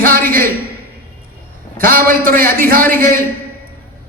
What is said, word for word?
அதிகாரிகள், காவல்துறை அதிகாரிகள்